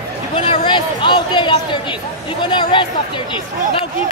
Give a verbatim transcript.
You're gonna arrest all day after this. You're gonna arrest after this. Now give